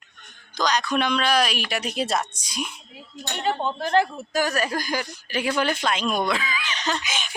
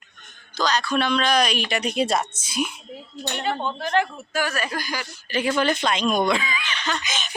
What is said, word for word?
তো এখন আমরা এইটা থেকে যাচ্ছি। এটা কতটা ঘুরতেও যায়, এটাকে বলে ফ্লাইং ওভার।